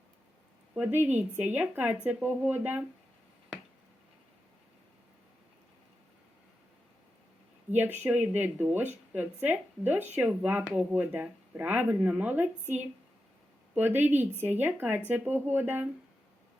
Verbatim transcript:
Подивіться, яка це погода. Якщо йде дощ, то це дощова погода. Правильно, молодці. Подивіться, яка це погода.